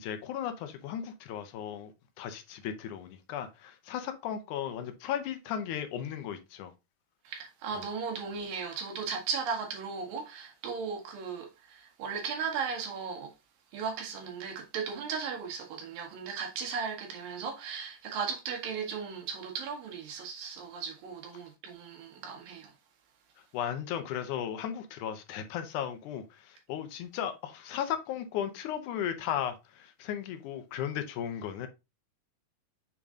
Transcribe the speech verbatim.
이제 코로나 터지고 한국 들어와서 다시 집에 들어오니까 사사건건 완전 프라이빗한 게 없는 거 있죠. 아, 너무 동의해요. 저도 자취하다가 들어오고 또 그 원래 캐나다에서 유학했었는데 그때도 혼자 살고 있었거든요. 근데 같이 살게 되면서 가족들끼리 좀 저도 트러블이 있었어가지고 너무 동감해요. 완전 그래서 한국 들어와서 대판 싸우고 어 진짜 어, 사사건건 트러블 다 생기고 그런데 좋은 거는